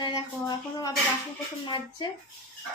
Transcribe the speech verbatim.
দেখো এখনো আবার বাসন কোসন মাজছে।